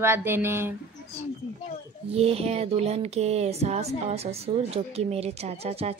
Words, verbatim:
बात देने। ये है दुल्हन के सास और ससुर जो कि मेरे चाचा चाची